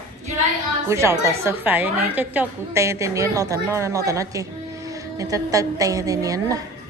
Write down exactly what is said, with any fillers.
cú giàu tao sơ phải nên cho cho cú tê thì nên lo tao nó lo tao nó chi nên tao tao tê thì nên